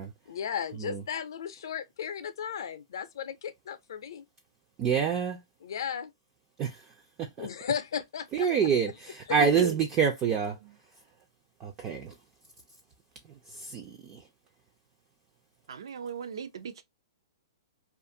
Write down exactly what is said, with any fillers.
Yeah, just that little short period of time. That's when it kicked up for me. Yeah. Yeah. Period. All right, this is Be Careful, y'all. Okay. Let's see. I'm the only one need to be